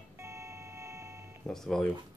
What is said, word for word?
That's the value.